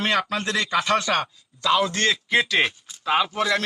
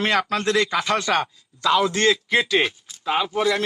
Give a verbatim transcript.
আমি আপনাদের এই কাঁঠালটা দাও দিয়ে কেটে তারপরে আমি